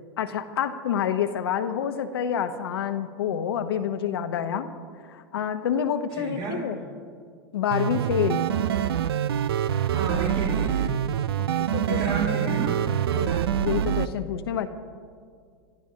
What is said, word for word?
अच्छा, अब तुम्हारे लिए सवाल हो सकता है ये आसान हो, अभी भी मुझे याद आया। आ, तुमने वो पिक्चर देखी है बारहवीं फेल? यही तो क्वेश्चन पूछने वाले।